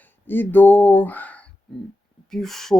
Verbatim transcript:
і до півшостого